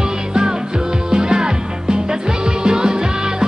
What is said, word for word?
(no speech)